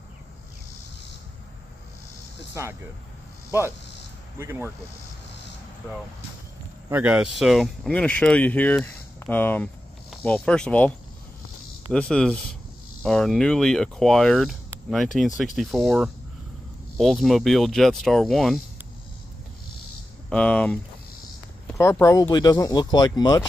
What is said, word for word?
It's not good, but we can work with it. So, all right, guys. So I'm going to show you here. Um, well, first of all, this is our newly acquired nineteen sixty-four Oldsmobile Jetstar one. Um, car probably doesn't look like much